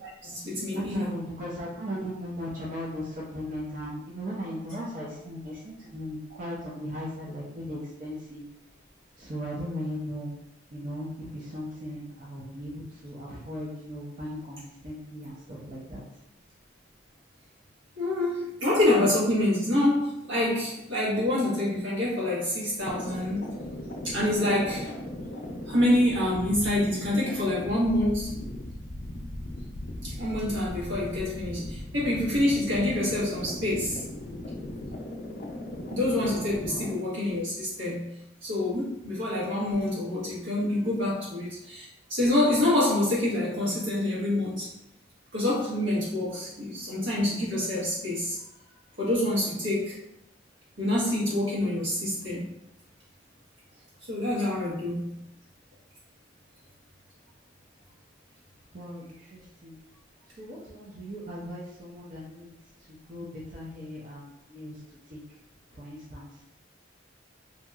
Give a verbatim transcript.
with me. Actually, because I don't really know much about those supplements, and you know, when I once I see, they seem to be quite on the high side, like really expensive. So I don't really know, you know, if it's something I will be able to afford, you know, buying consistently and stuff like that. Mm, one thing about supplements is not like like the ones you take you can get for like six thousand, and it's like how many um inside it you can take it for like one month, one month and before it gets finished. Maybe if you finish it, you can give yourself some space. Those ones you take will still be working in your system. So before like one month or what, you can you go back to it. So it's not it's not possible to take it like consistently every month. Because how supplement works is sometimes you give yourself space. For those ones you take, you not see it working on your system. So that's how I do. Wow, interesting. So what ones do you advise someone that needs to grow better hair and nails to take, for instance?